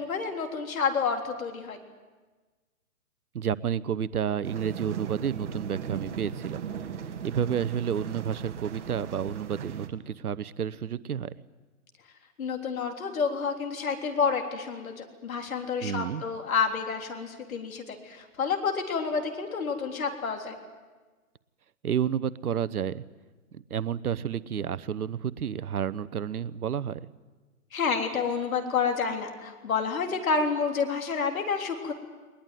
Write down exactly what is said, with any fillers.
অনুবাদে নতুন স্বাদ ও অর্থ তৈরি হয়। জাপানি কবিতা ইংরেজি অনুবাদে নতুন ব্যাখ্যা আমি পেয়েছিলাম। এভাবে আসলে অন্য ভাষার কবিতা বা অনুবাদে নতুন কিছু আবিষ্কারের সুযোগ কি হয়? নতুন অর্থ যোগ হওয়া কিন্তু সাহিত্যের বড় একটা সৌন্দর্য। ভাষান্তরে হুম। শব্দ, আবেগ আর সংস্কৃতি মিশে যায়। ফলে প্রতিটি অনুবাদে কিন্তু নতুন স্বাদ পাওয়া যায়। এই অনুবাদ করা যায় এমনটা আসলে কি আসল অনুভূতি হারানোর কারণে বলা হয়? হ্যাঁ, এটা অনুবাদ করা যায় না। বলা হয় যে কারণ মূল যে ভাষার আবেগ আর সূক্ষ্ম